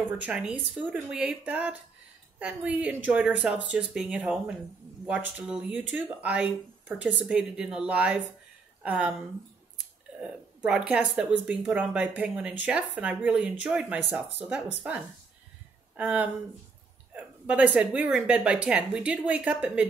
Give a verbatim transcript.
over Chinese food, and we ate that. And we enjoyed ourselves just being at home and watched a little YouTube. I participated in a live um, uh, broadcast that was being put on by Penguin and Chef, and I really enjoyed myself, so that was fun. Um, but I said we were in bed by ten. We did wake up at midnight.